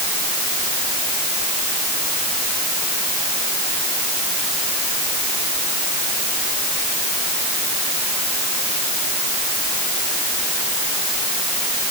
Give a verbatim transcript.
(no speech)